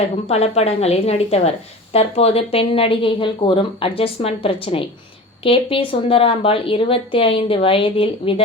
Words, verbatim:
பல படங்களில் நடித்தவர். தற்போது பெண் நடிகைகள் கூறும் அட்ஜஸ்ட்மெண்ட் பிரச்சனை. கே பி சுந்தராம்பாள் இருபத்தி ஐந்து வயதில் வித